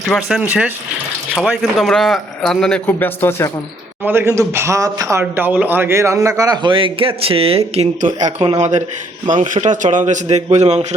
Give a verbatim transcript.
Fifty percent শেষ। সবাই কিন্তু আমরা রান্না নিয়ে খুব ব্যস্ত আছি এখন। আমাদের কিন্তু ভাত আর ডাউল আগে রান্না করা হয়ে গেছে, কিন্তু এখন আমাদের মাংসটা চড়ানো রয়েছে। দেখবো যে মাংসটা